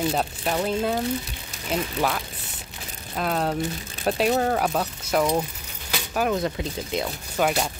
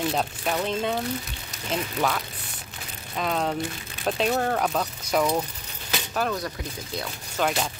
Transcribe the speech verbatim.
end up selling them in lots, um, but they were a buck, so I thought it was a pretty good deal, so I got